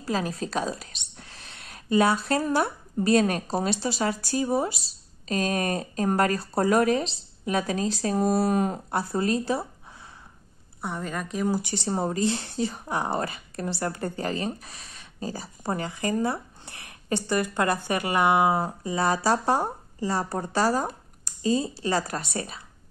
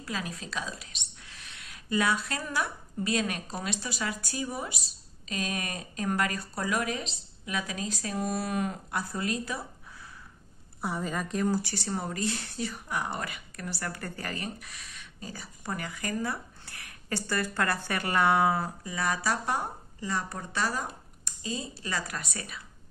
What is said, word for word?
planificadores. La agenda viene con estos archivos eh, en varios colores, la tenéis en un azulito. A ver, aquí hay muchísimo brillo ahora, que no se aprecia bien. Mirad, pone agenda. Esto es para hacer la, la tapa, la portada y la trasera.